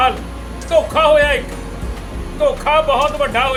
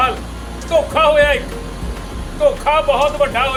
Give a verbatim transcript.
ਧੋਖਾ ਹੋਇਆ, ਇੱਕ ਧੋਖਾ ਬਹੁਤ ਵੱਡਾ ਹੋਇਆ।